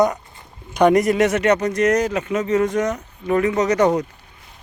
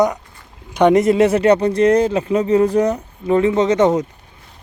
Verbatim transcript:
ठाणे जिल्ह्यासाठी आपण जे लखनौ ब्युरोचं लोडिंग बघत आहोत